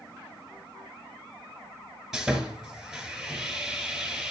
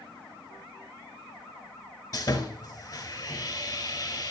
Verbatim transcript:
(no speech)